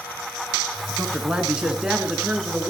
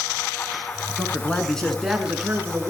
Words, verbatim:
Doctor Gladby says Dad has returned for the